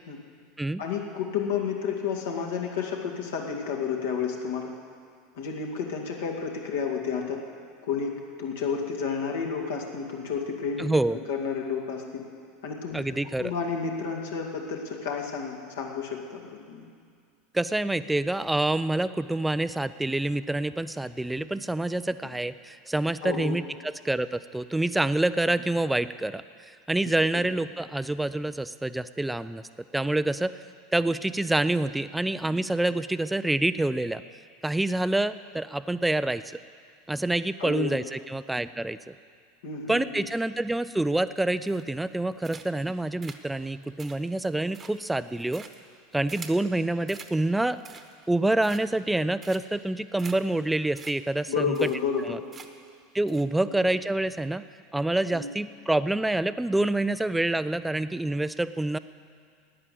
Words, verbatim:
हं. हं. आणि कुटुंब, मित्र किंवा समाजाने कशा प्रतिसाद दिलता बरं त्यावेळेस तुम्हाला? म्हणजे नेमकं त्यांच्या काय प्रतिक्रिया होत्या? आता कोणी तुमच्यावरती जळणारे लोक असतील, तुमच्यावरती प्रेम हो. करणारे लोक असतील आणि तुमच्या अगदी खरं. कुटुंब आणि मित्रांच्या बद्दलचं काय सांग सांगू शकता बरं तुम्ही? कसं आहे माहिती आहे का? अ, मला कुटुंबाने साथ दिलेली, मित्रांनी पण साथ दिलेली. पण समाजाचं काय आहे? समाज तर हो, हो. नेहमी टीकाच करत असतो. तुम्ही चांगलं करा किंवा वाईट करा आणि नक्कीच. जळणारे लोकं आजूबाजूलाच असतात, जास्त लांब नसतात. त्यामुळे कसं त्या गोष्टीची जाणीव होती आणि आम्ही सगळ्या गोष्टी कसं रेडी ठेवलेल्या. काही झालं तर आपण तयार राहायचं. असं नाही की पळून अगदी जायचं बरोबर. किंवा काय करायचं. हं, पण हं. त्याच्यानंतर जेव्हा सुरुवात करायची होती ना, तेव्हा खरंच तर आहे ना, माझ्या मित्रांनी, कुटुंबानी ह्या सगळ्यांनी खूप साथ दिली हो. कारण की दोन महिन्यामध्ये पुन्हा उभं राहण्यासाठी आहे ना, खरंच तर तुमची कंबर मोडलेली असते एखादा संकट बरोबर, येतो तेव्हा. बरोबर. ते उभं करायच्या वेळेस आहे ना, आम्हाला हं. जास्ती प्रॉब्लेम नाही आले, पण दोन महिन्याचा वेळ लागला कारण की इन्व्हेस्टर पुन्हा